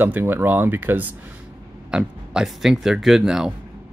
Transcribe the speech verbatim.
something went wrong, because I'm I think they're good now.